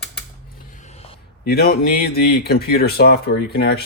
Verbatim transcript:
You don't need the computer software. You can actually